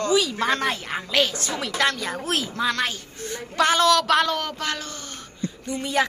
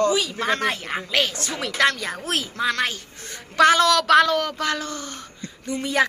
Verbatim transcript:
Ui mana yang le sumi tam ya ui mana balo balo balo lumia